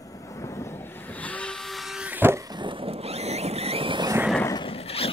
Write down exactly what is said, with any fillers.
(no speech)